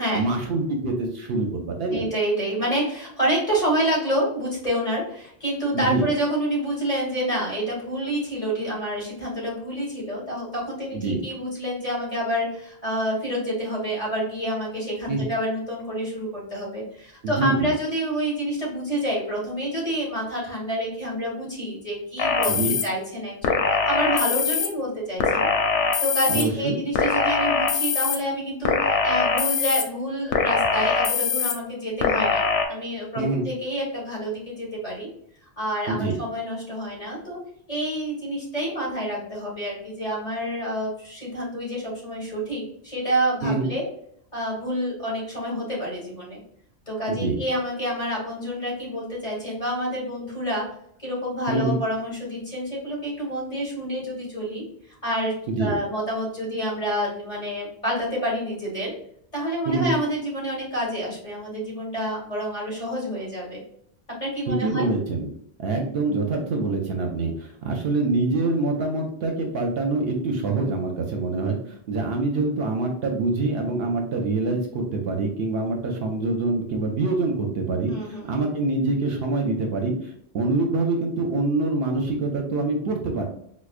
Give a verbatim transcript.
হ্যাঁ। মাসুলটি পেতে শুরু করবা, তাই না? এইটাই, এইটাই। মানে অনেকটা সময় লাগলো বুঝতে উনার। কিন্তু জি। তারপরে যখন উনি বুঝলেন যে না এটা ভুলই ছিল, ডি আমার সিদ্ধান্তটা ভুলই ছিল। তহ তখন তিনি জি। ঠিকই বুঝলেন যে আমাকে আবার আ ফেরত যেতে হবে। আবার গিয়ে আমাকে সেখান থেকে জি। আবার নতুন করে শুরু করতে হবে। তো জি, আমরা জি। যদি ওই জিনিসটা বুঝে যাই, প্রথম এই যদি মাথা ঠান্ডা রেখে আমরা বুঝি যে কি বলতে জি। চাইছেন একজন, আমার ভালোর জন্যই বলতে চাইছেন। তো কাজেই এই অবশ্যই। জিনিসটা যদি আমি বুঝি তাহলে আমি কিন্তু আ ভুল যা ভুল রাস্তায় এতটা দূর আমাকে যেতে হয় না। আমি হু, প্রথম হু। থেকেই একটা ভালো দিকে যেতে পারি। আর আমার জি। সময় নষ্ট হয় না। তো এই জিনিসটাই মাথায় রাখতে হবে আরকি যে আমার আ সিদ্ধান্তই যে সবসময় সঠিক সেটা হু, ভাবলে হু। আ ভুল অনেক সময় হতে পারে জীবনে। তো কাজেই কে জি। আমাকে আমার আপনজনরা কি বলতে চাইছেন বা আমাদের বন্ধুরা কিরকম হু, ভালো হু। পরামর্শ দিচ্ছেন সেগুলোকে একটু মন দিয়ে শুনে যদি চলি, আর আ জি। মতামত যদি আমরা মানে পাল্টাতে পারি নিজেদের, তাহলে হু, মনে হয় হু। আমাদের জীবনে অনেক কাজে আসবে। আমাদের জীবনটা বরং আরো সহজ হয়ে যাবে। আপনার কি মনে ঠিকই হয়? বলেছেন। একদম যথার্থ বলেছেন আপনি। আসলে নিজের মতামতটাকে পাল্টানো একটু সহজ আমার কাছে মনে হয়। যে আমি যেহেতু আমারটা বুঝি এবং আমারটা রিয়ালাইজ করতে পারি কিংবা আমারটা সংযোজন কিংবা বিয়োজন করতে পারি, হুম, হুম। আমাকে নিজেকে সময় দিতে পারি। অনুরূপভাবে কিন্তু অন্যর মানসিকতা তো আমি পড়তে পারি।